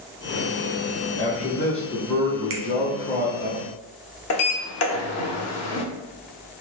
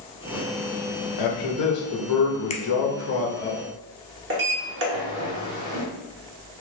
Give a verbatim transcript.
After this, the bird would jog trot up